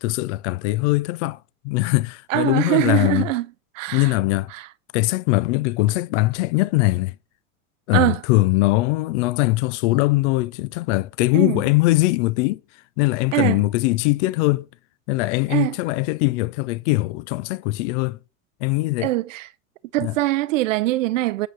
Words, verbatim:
thực sự là cảm thấy hơi thất vọng. Nói đúng hơn là À. như nào nhỉ? Cái sách mà những cái cuốn sách bán chạy nhất này này ờ, Ờ. thường nó nó dành cho số đông thôi chứ chắc là cái gu của Ừ. em hơi dị một tí nên là em cần À. một cái gì chi tiết hơn nên là em em À. chắc là em sẽ tìm hiểu theo cái kiểu chọn sách của chị hơn. Em nghĩ thế. Ừ. Thật Dạ. ra thì là như thế này, với